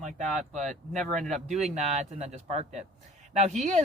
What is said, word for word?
like that, but never ended up doing that, and then just parked it. Now he is